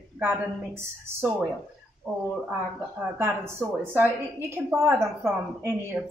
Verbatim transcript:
garden mix soil or uh, uh, garden soil. So it, you can buy them from any of